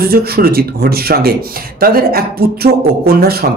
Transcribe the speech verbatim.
প্রযোজক সুরজিৎ ঘোষের সঙ্গে। তাদের এক পুত্র ও কন্যা সন্তান